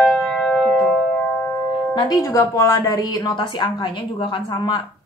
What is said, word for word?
Gitu. Nanti juga pola dari notasi angkanya juga akan sama.